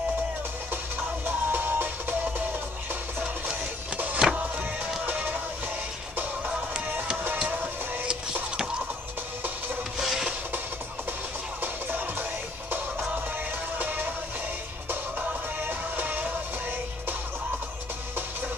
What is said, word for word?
(no speech)